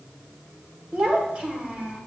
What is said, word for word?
No time.